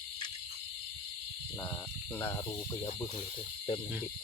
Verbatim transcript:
หนาหนารูพยาบึ้งเลยเต็มที่